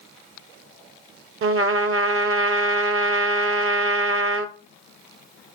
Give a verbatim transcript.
(no speech)